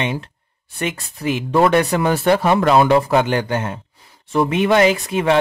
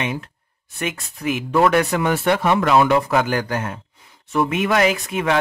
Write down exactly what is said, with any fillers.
Point six three, दो decimals तक हम राउंड ऑफ कर लेते हैं। सो बी वाई एक्स की वैल्यू